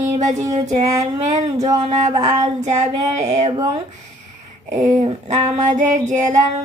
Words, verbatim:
নির্বাচিত চেয়ারম্যান জনাব আল জাবের এবং আমাদের জেলার